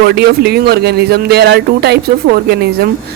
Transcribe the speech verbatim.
body of living organism. There are two types of organism.